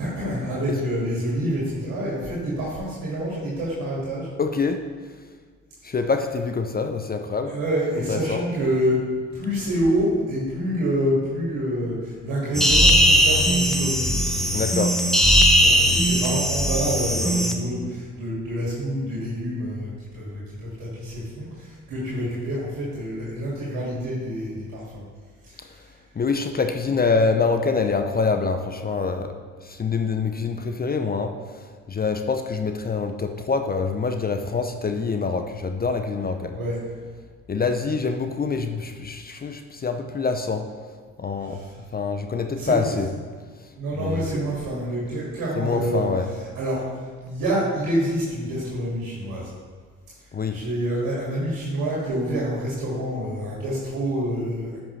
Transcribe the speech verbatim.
avec euh, les olives, et cetera. Et en fait, les parfums se mélangent étage par étage. Ok. Je savais pas que c'était vu comme ça, c'est incroyable. Ouais, et sachant que plus c'est haut et plus le plus euh, l'ingrédient d'accord. C'est marrant, en bas, euh, de, de la soupe, des légumes euh, qui peuvent, qui peuvent tapisser le fond, que tu récupères en fait euh, l'intégralité des, des parfums. Mais oui, je trouve que la cuisine euh, marocaine, elle est incroyable, hein, franchement. Euh, c'est une de, de mes cuisines préférées, moi. Hein. Je, je pense que je mettrais dans le top trois, quoi. Moi, je dirais France, Italie et Maroc. J'adore la cuisine marocaine. Ouais. Et l'Asie, j'aime beaucoup, mais je, je, je, je, c'est un peu plus lassant. En, enfin, je connais peut-être pas assez. Non, non, mais c'est moins fin. C'est moins fin, ouais. Alors, il, y a, il existe une gastronomie chinoise. Oui. J'ai euh, un ami chinois qui a ouvert un restaurant, un gastro, euh,